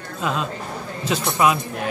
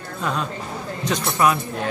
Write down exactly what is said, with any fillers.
Uh-huh. Just for fun? Yeah.